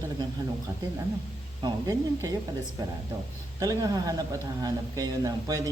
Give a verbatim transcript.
talagang halukatin, ano? Oh, ganyan kayo kadesperado. Talagang hahanap at hahanap kayo ng pwedeng